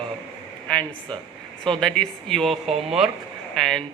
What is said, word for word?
uh, answer. So that is your homework, and